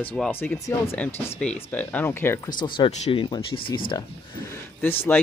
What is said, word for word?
as well. So you can see all this empty space, but I don't care. Crystal starts shooting when she sees stuff. This light